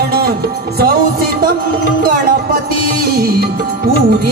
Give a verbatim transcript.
सौसितं Ganpati Puri